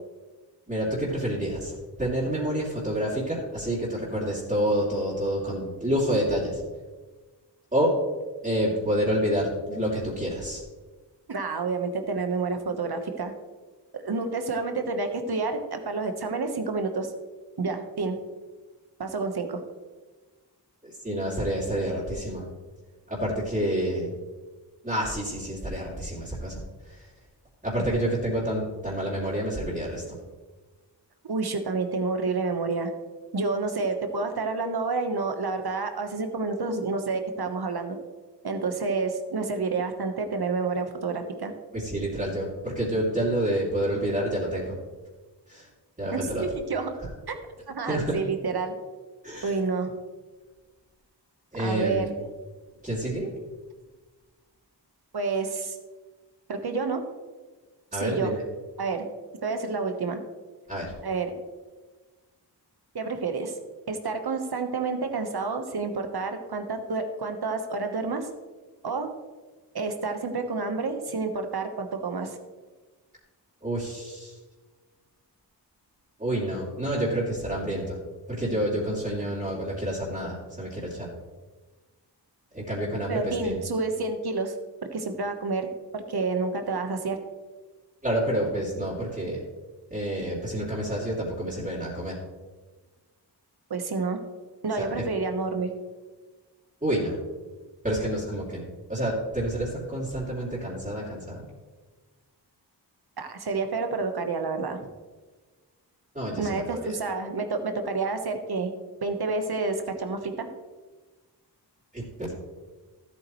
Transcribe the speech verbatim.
Mira, ¿tú qué preferirías? ¿Tener memoria fotográfica, así que tú recuerdes todo, todo, todo con lujo de detalles? ¿O eh, poder olvidar lo que tú quieras? Nada, obviamente tener memoria fotográfica. Nunca solamente tendría que estudiar para los exámenes cinco minutos. Ya, fin. Paso con cinco. Sí, no, estaría, estaría rotísimo. Aparte que... Ah, sí, sí, sí, estaría rotísimo esa cosa. Aparte que yo que tengo tan, tan mala memoria me serviría de esto. Uy, yo también tengo horrible memoria. Yo no sé, te puedo estar hablando ahora y no, la verdad, hace cinco minutos no sé de qué estábamos hablando. Entonces, me serviría bastante tener memoria fotográfica. Pues sí, literal yo. Porque yo ya lo de poder olvidar ya lo tengo. Ya me falta lo otro. Sí, yo. Ajá, sí, literal. Uy, no. A ver, Eh, ¿quién sigue? pues, creo que yo, ¿no? A Sí, ver, yo. dime. A ver, esta voy a hacer la última. A ver. A ver, ¿qué prefieres? ¿Estar constantemente cansado sin importar cuántas, duer- cuántas horas duermas? ¿O estar siempre con hambre sin importar cuánto comas? Uy. Uy, no. No, yo creo que estará hambriento. Porque yo, yo con sueño no, no quiero hacer nada. O sea, me quiero echar. En cambio, con hambre, Pero pues Tin, sí. sube cien kilos porque siempre va a comer porque nunca te vas a saciar. Claro, pero pues no, porque eh, pues si nunca me sacio tampoco me sirve de nada comer. Pues si no. O No, yo sea, eh, preferiría no dormir. uy, no. Pero es que no es como que. O sea, te gustaría estar constantemente cansada, cansada. Ah, sería feo, pero tocaría, la verdad. No, yo sí no Imagínate, o podría. sea, me, to- me tocaría hacer que veinte veces cachama frita. Y, pues,